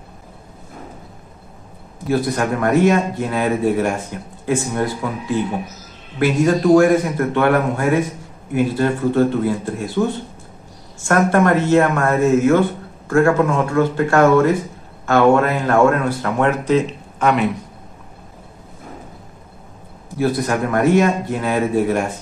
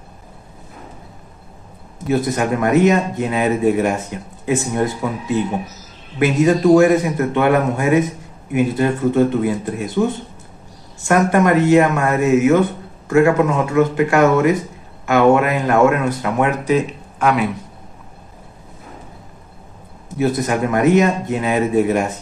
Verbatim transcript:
Dios te salve María, llena eres de gracia, el Señor es contigo. Bendita tú eres entre todas las mujeres, y bendito es el fruto de tu vientre Jesús. Santa María, Madre de Dios, ruega por nosotros los pecadores, ahora y en la hora de nuestra muerte. Amén. Dios te salve María, llena eres de gracia.